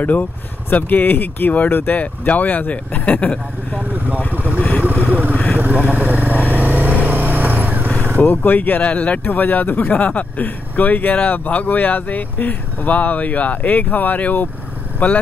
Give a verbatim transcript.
सबके यही कीवर्ड होते हैं, जाओ यहाँ से। वो कोई कह रहा है लठ बजा दूंगा, कोई कह रहा है भागो यहाँ से। वाह भाई वाह, एक हमारे वो